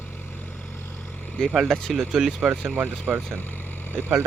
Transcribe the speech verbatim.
যে ফাইলটা ছিল চল্লিশ পার্সেন্ট পঞ্চাশ পার্সেন্ট এই ফাইলটা